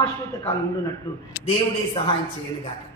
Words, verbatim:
శాశ్వత కాలం ఉండునట్లు దేవుడే సహాయం చేయనుగాక.